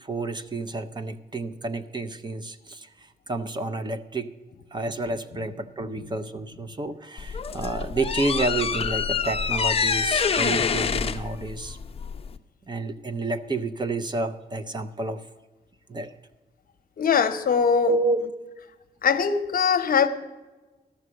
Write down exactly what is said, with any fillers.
four screens are connecting connecting screens comes on electric uh, as well as like petrol vehicles also. So uh, they change everything, like the technology is very very nowadays, and an electric vehicle is uh, the example of that. Yeah, so I think uh, have